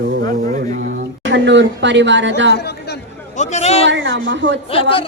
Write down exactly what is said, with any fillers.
ಹನ್ನೂರ್ ಪರಿವಾರದ ಸುವರ್ಣ ಮಹೋತ್ಸವ